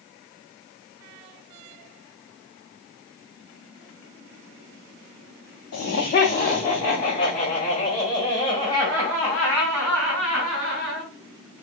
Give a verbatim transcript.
(no speech)